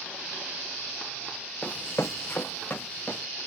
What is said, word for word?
(no speech)